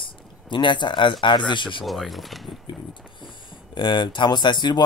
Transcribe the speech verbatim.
یعنی از ارزشش رو قائل بودید. تماس تصویری با